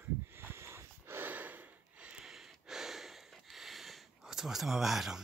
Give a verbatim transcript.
Ott voltam a váron.